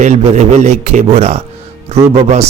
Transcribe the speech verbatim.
এলবে রেবেলে কে বোরা রু বাবা